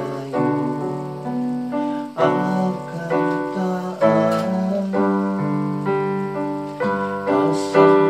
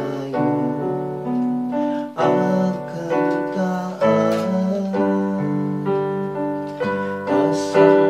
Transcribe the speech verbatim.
tayo ang kantaan. Nasa